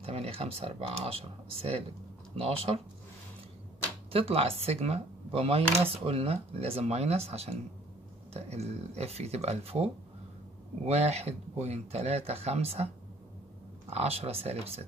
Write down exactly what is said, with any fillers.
تمانية خمسة أربعة عشرة سالب اتناشر، تطلع السيجما بماينس، قلنا لازم ماينس عشان الاف تبقى لفوق، واحد بوينت تلاتة خمسة عشرة سالب ستة.